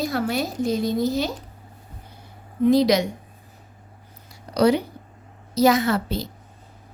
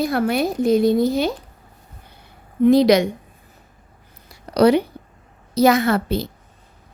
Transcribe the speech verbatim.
हमें ले लेनी है नीडल और यहाँ पे